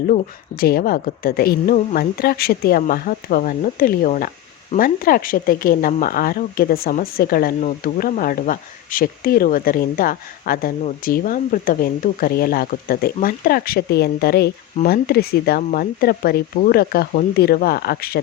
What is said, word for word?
ಜಯವಾಗುತ್ತದೆ. ಇನ್ನು ಮಂತ್ರಾಕ್ಷತೆಯ ಮಹತ್ವವನ್ನು ತಿಳಿಯೋಣ. ಮಂತ್ರಾಕ್ಷತೆಗೆ ನಮ್ಮ ಆರೋಗ್ಯದ ಸಮಸ್ಯೆಗಳನ್ನು ದೂರ ಮಾಡುವ ಶಕ್ತಿ ಇರುವುದರಿಂದ ಅದನ್ನು ಜೀವಾಮೃತವೆಂದು ಕರೆಯಲಾಗುತ್ತದೆ. ಮಂತ್ರಾಕ್ಷತೆ ಎಂದರೆ ಮಂತ್ರಿಸಿದ ಮಂತ್ರ ಪರಿಪೂರಕ ಹೊಂದಿರುವ ಅಕ್ಷತೆ.